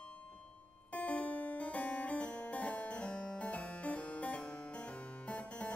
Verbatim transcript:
(no speech)